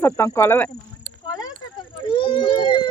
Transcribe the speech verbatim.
சத்தம் கொலவை